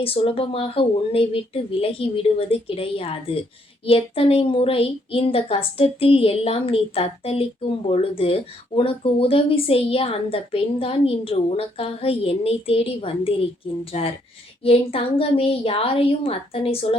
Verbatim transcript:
சுலபமாக உன்னை விட்டு விலகி விடுவது கிடையாது. எத்தனை முறை இந்த கஷ்டத்தில் எல்லாம் நீ தத்தளிக்கும் பொழுது உனக்கு உதவி செய்ய அந்த பெண்தான் இன்று உனக்காக என்னை தேடி வந்திருக்கின்றார். என் தங்கமே, யாரையும் அத்தனை சுலப